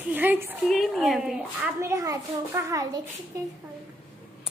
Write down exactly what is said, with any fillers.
Likes किए ही नहीं अभी। आप मेरे हाथों का हाल देख सकते हैं।